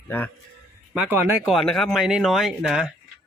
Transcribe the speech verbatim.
นะมาก่อนได้ก่อนนะครับไม่น้อยๆนะ